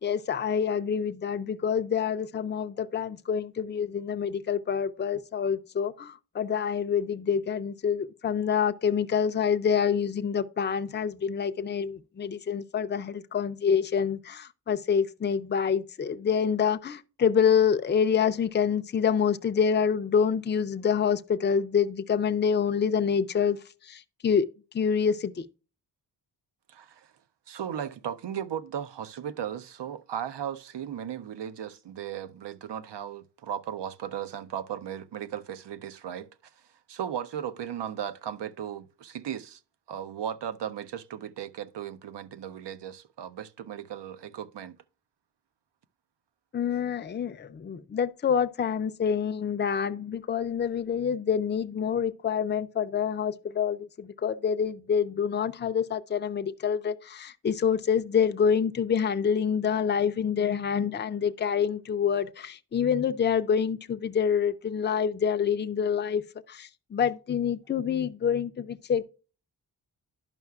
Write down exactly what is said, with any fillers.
Yes, I agree with that because there are some of the plants going to be used in the medical purpose also. But the Ayurvedic, they can so from the chemical side, they are using the plants has been like an a medicines for the health conscience, for say snake bites. They in the tribal areas we can see the mostly they are don't use the hospitals. They recommend they only the nature cu- curiosity. So, like talking about the hospitals, so I have seen many villages they they do not have proper hospitals and proper me- medical facilities, right? So, what's your opinion on that compared to cities? Uh, what are the measures to be taken to implement in the villages? Uh, best to medical equipment. Mm, that's what I'm saying that because in the villages they need more requirement for the hospitality because they they do not have the such a medical re- resources. They're going to be handling the life in their hand and they're carrying toward, even though they are going to be their written life, they are leading their life, but they need to be going to be checked